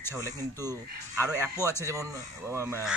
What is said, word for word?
ইচ্ছা হলে, কিন্তু আরও অ্যাপও আছে যেমন